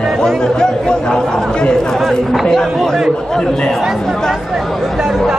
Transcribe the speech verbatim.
การต่างประเทศเป็นขึ้นแล้ว